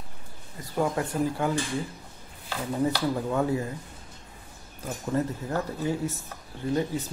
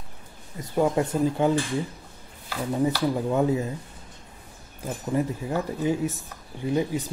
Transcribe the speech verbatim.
इसको आप ऐसे निकाल लीजिए और मैंने इसमें लगवा लिया है, तो आपको नहीं दिखेगा। तो ये इस रिले इस